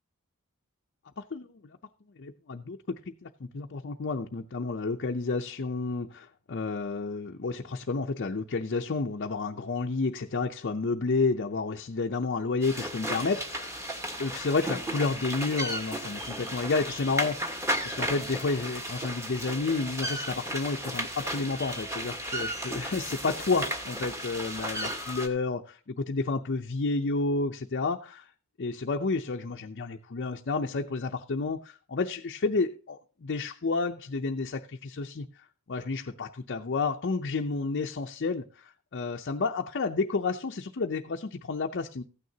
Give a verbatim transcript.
À partir du moment où l'appartement, il répond à d'autres critères qui sont plus importants que moi, donc notamment la localisation, heu, ouais, c'est principalement, en fait, la localisation, bon, d'avoir un grand lit et cetera, qui soit meublé, d'avoir aussi évidemment un loyer que je peux me permettre. Heu, c'est vrai que la couleur des murs, heu, non, ça m'est complètement égal et puis c'est marrant, parce qu'en fait, des fois, ils quand j'invite des amis, ils me disent: «En fait, cet appartement, il te ressemble absolument pas, en fait». C'est-à-dire que c'est c'est pas toi, en fait, heu, la la couleur, le côté des fois un peu vieillot et cetera. Et c'est vrai que oui, c'est vrai que moi j'aime bien les couleurs et cetera, mais c'est vrai que pour les appartements, en fait, je je fais des en des choix qui deviennent des sacrifices aussi. Voilà, je me dis: «Je peux pas tout avoir, tant que j'ai mon essentiel, heu, ça me va». Après la décoration, c'est surtout la décoration qui prend de la place qui